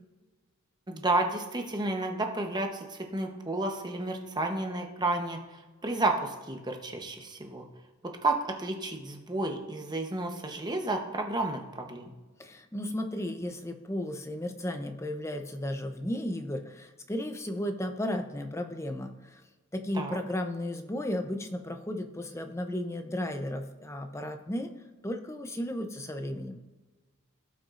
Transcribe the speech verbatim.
Да, действительно, иногда появляются цветные полосы или мерцание на экране при запуске игр чаще всего. Вот как отличить сбой из-за износа железа от программных проблем? Ну смотри, если полосы и мерцания появляются даже вне игр, скорее всего, это аппаратная проблема. Такие Так. программные сбои обычно проходят после обновления драйверов, а аппаратные только усиливаются со временем.